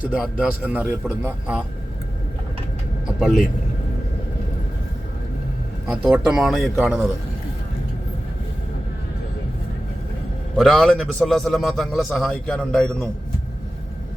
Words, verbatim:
സിദ്ധാദാസ് എന്നറിയപ്പെടുന്ന ആ പള്ളിയും ആ തോട്ടമാണ് ഈ കാണുന്നത്. ഒരാൾ നബി സല്ലല്ലാഹു അലൈഹി വസല്ലമ തങ്ങളെ സഹായിക്കാനുണ്ടായിരുന്നു.